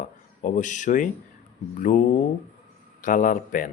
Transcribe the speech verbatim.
অবশ্যই blue colour pen.